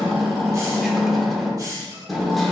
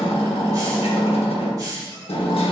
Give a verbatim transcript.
(no speech)